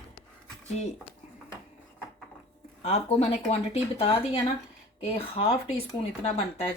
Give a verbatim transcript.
कि आपको मैंने क्वांटिटी बता दी है ना कि हाफ टी स्पून इतना बनता है